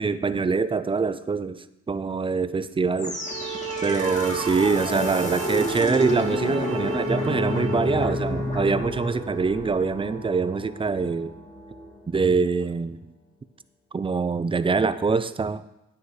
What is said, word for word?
eh, pañoleta, todas las cosas, como de festival. Pero sí, o sea, la verdad que chévere y la música que ponían allá pues era muy variada, o sea, había mucha música gringa, obviamente, había música de, de como de allá de la costa,